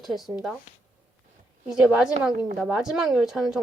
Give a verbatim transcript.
됐습니다. 이제 마지막입니다. 마지막 열차는 정말